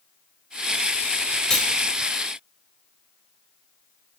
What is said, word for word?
(no speech)